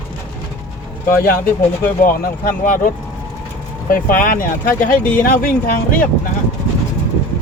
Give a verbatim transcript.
ก็อย่างที่ผมเคยบอกนะท่านว่ารถไฟฟ้าเนี่ยถ้าจะให้ดีนะวิ่งทางเรียบนะฮะ